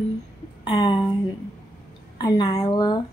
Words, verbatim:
and Anila.